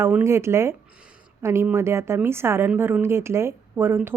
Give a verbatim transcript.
लावून घेतलं आहे आणि मध्ये आता मी सारण भरून घेतलं आहे. वरून थोडं